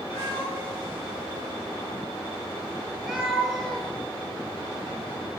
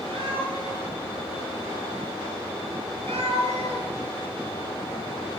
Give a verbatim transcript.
(no speech)